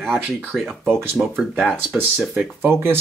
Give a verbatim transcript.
actually create a focus mode for that specific focus.